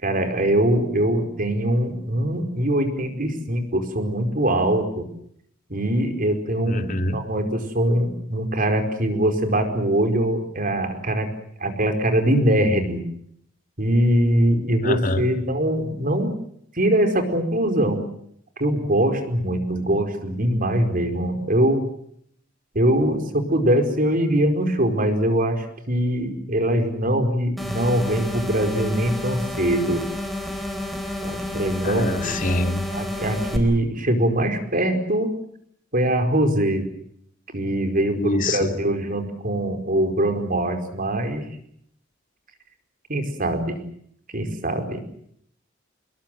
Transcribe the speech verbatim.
Cara, eu, eu tenho um e oitenta e cinco, eu sou muito alto. E eu tenho, Uhum. normalmente eu sou um, um cara que você bate o olho, é a cara, aquela cara de nerd. E, e você Aham. não, não tira essa conclusão. Que eu gosto muito, gosto demais mesmo. Eu, eu, se eu pudesse, eu iria no show, mas eu acho que elas não, vi- não vêm para o Brasil nem tão cedo. Acho que elas não Ah, vêm. sim. A, a que chegou mais perto foi a Rosé, que veio para o Isso. Brasil junto com o Bruno Mars, mas quem sabe? Quem sabe?